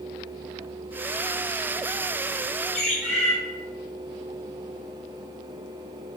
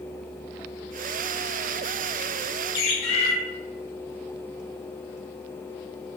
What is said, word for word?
(no speech)